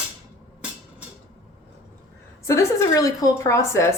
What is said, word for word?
So this is a really cool process.